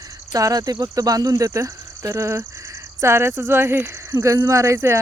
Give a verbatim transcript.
चारा ते फक्त बांधून देतं. तर चाऱ्याचं जो आहे गंज मारायचं आहे